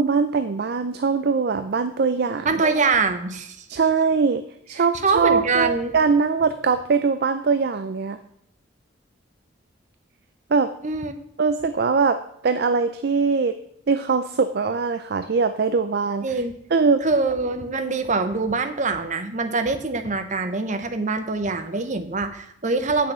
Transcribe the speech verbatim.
บ้านแต่งบ้านชอบดูแบบบ้านตัวอย่างมันตัวอย่างใช่ชอบชอบชอบเหมือนกันการนั่งรถกอล์ฟไปดูบ้านตัวอย่างเนี้ยแบบอืมรู้สึกว่าแบบเป็นอะไรที่มีความสุขมากๆเลยค่ะที่แบบได้ดูบ้านจริงเออคือมันดีกว่าดูบ้านเปล่านะมันจะได้จินตนาการได้ไงถ้าเป็นบ้านตัวอย่างได้เห็นว่าเฮ้ยถ้าเรา